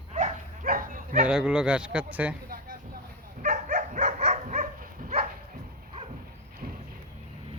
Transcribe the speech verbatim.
ভেড়াগুলো ঘাস খাচ্ছে।